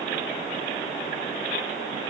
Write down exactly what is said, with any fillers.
(no speech)